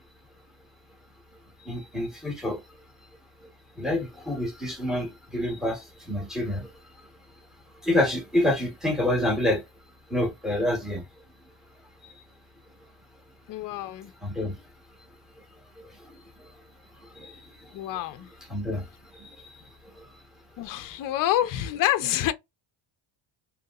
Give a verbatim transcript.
in in future, will I be cool with this woman giving birth to my children? If I should if I should think about it and be like, no, uh, that's the end. Wow. I'm done. Wow. I'm done. Well, that's